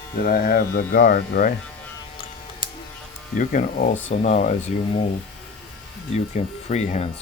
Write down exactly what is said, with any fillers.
that I have the guard, right? You can also now, as you move, you can freehand.